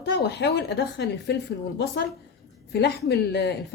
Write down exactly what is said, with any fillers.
واحاول ادخل الفلفل والبصل في لحم الفراخ